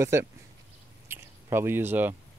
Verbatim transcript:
with it. Probably use a